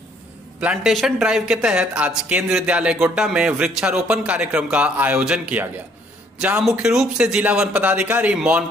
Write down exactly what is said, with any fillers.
plantation drive के तहत आज केंद्रीय विद्यालय गोड्डा में वृक्षारोपण कार्यक्रम का आयोजन किया गया, जहां मुख्य रूप से जिला वन पदाधिकारी मौन